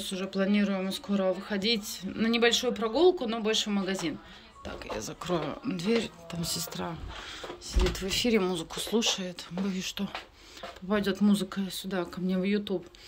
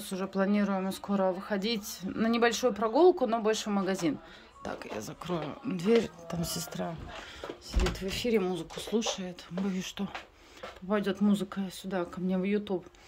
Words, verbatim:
Уже планируем скоро выходить на небольшую прогулку, но больше в магазин. Так, я закрою дверь. Там сестра сидит в эфире, музыку слушает. Боюсь, что попадет музыка сюда, ко мне в YouTube.